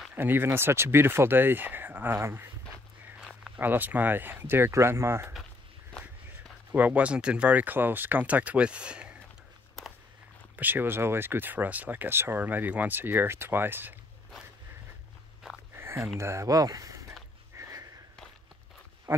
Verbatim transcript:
And even on such a beautiful day, um, I lost my dear grandma, who I wasn't in very close contact with, but she was always good for us. Like, I saw her maybe once a year, twice. And uh, well,